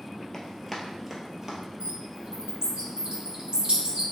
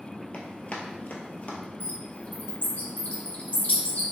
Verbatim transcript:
(no speech)